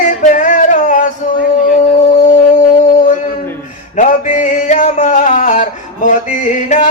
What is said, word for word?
রাসূল নবী আমার মদিনা